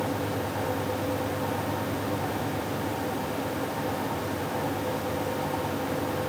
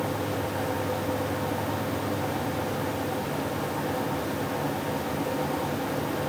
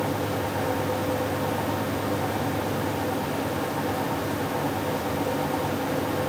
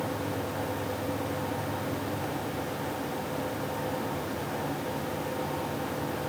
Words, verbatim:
(no speech)